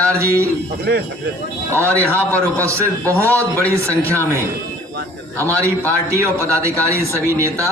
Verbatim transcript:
जी और यहाँ पर उपस्थित बहुत बड़ी संख्या में हमारी पार्टी और पदाधिकारी सभी नेता